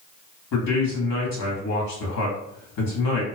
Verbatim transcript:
For days and nights I have watched the hut, and tonight